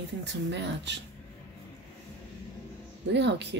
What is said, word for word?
Anything to match. Look at how cute.